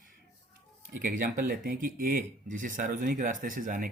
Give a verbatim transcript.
एक एग्जाम्पल लेते हैं कि ए जिसे सार्वजनिक रास्ते से जाने